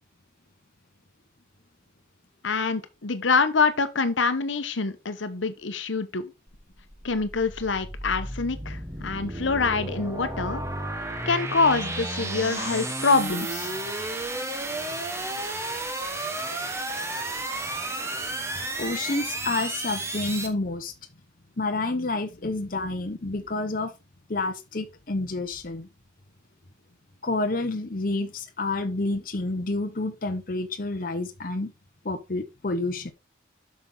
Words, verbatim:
And the groundwater contamination is a big issue too. Chemicals like arsenic and fluoride in water can cause the severe health problems. Oceans are suffering the most. Marine life is dying because of plastic ingestion. Coral reefs are bleaching due to temperature rise and popul- pollution.